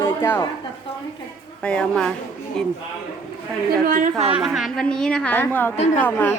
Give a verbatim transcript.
เลยเจ้าไปเอามากินจะรวนนะคะอาหารวันนี้นะคะไปเมื่อเอากินข้าวมา